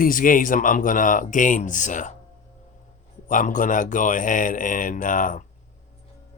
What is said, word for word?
these games, I'm, I'm gonna games. Uh, I'm gonna go ahead and uh,